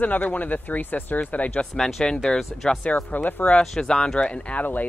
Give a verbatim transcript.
Another one of the three sisters that I just mentioned. There's Drosera prolifera, Schizandra, and Adelaide.